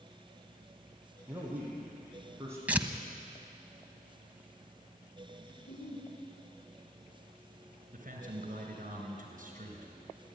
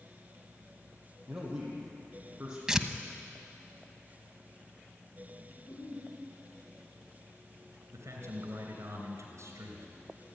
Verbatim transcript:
In a week, first week, the Phantom glided on into the street.